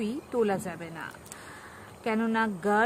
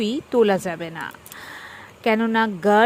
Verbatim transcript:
তোলা যাবে না, কেননা গার্ড